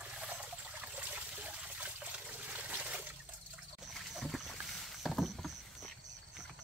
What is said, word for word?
(no speech)